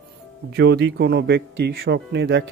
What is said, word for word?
যদি কোনো ব্যক্তি স্বপ্নে দেখে